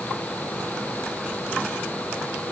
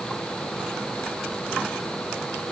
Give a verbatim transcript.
(no speech)